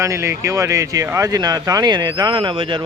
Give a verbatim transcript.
જાણી લઈ કેવા રહે છે આજના ધાણી અને ધાણાના બજાર।